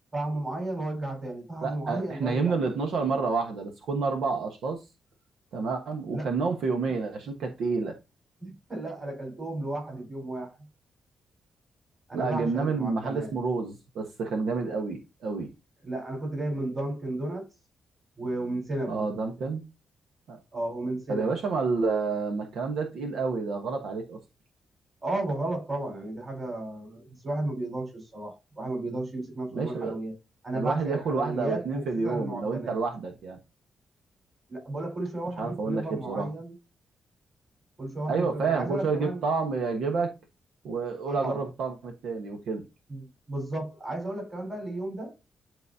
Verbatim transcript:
طعم معين وارجع تاني طعم لا معين احنا وارجع جبنا ال تاني. اتناشر مره واحده، بس كنا اربع اشخاص. تمام، لا وكلناهم في يومين عشان كانت تقيله. لا انا اكلتهم لوحدي في يوم واحد. انا لا بعشق جبناه من محل اسمه المعجنات. روز، بس كان جامد قوي قوي. لا انا كنت جايب من دانكن دوناتس و- ومن اه سينابون. دانكن. اه ومن طب يا باشا، سينابون. ما ال- ما الكلام ده تقيل قوي، ده غلط عليك اصلا. اه ده غلط طبعا يعني دي حاجه. بس الواحد ما بيقدرش الصراحه، الواحد ما بيقدرش يمسك نفسه قدام ماشي بس، الحلويات. انا الواحد بعشق ياكل واحده او الحلويات اتنين في وخصوصا اليوم لو انت المعجنات. لوحدك يعني. لا بقول لك كل شويه مش اروح عارف اجيب اقول لك فليفر ايه بصراحه. معين. كل شويه اروح اجيب ايوه فليفر، فاهم، عايز كل اقول لك شويه تجيب كمان. طعم يعجبك وقول اجرب اه الطعم التاني وكده. بالظبط، عايز اقول لك كمان بقى اليوم ده